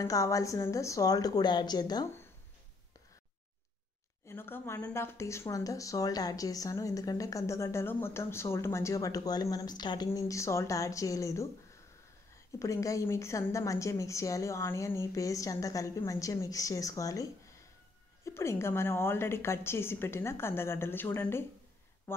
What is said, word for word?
కావాల్సినంత సాల్ట్ కూడా యాడ్ చేద్దాం. నేను ఒక one and half tea spoon అంత సాల్ట్ యాడ్ చేశాను, ఎందుకంటే కందగడ్డలో మొత్తం సాల్ట్ మంచిగా పట్టుకోవాలి. మనం స్టార్టింగ్ నుంచి సాల్ట్ యాడ్ చేయలేదు. ఇప్పుడు ఇంకా ఈ మిక్స్ అంతా మంచిగా మిక్స్ చేయాలి. ఆనియన్ ఈ పేస్ట్ అంతా కలిపి మంచిగా మిక్స్ చేసుకోవాలి. ఇప్పుడు ఇంకా మనం ఆల్రెడీ కట్ చేసి పెట్టిన కందగడ్డలు చూడండి,